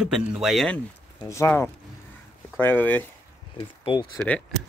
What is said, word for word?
Been weighing. Sao? Clearly they've bolted it.